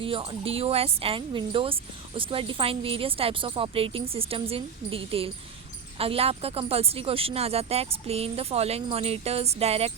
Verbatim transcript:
D O S and Windows. उसके बाद define various types of operating systems in detail. अगला आपका compulsory question आ जाता है, explain the following monitors direct